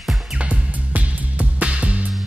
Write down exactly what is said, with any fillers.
(no speech)